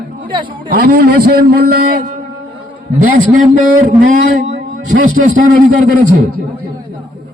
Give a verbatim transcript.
আবুল হোসেন মোল্লা দশ নম্বর নয় ষষ্ঠ স্থান অধিকার করেছে।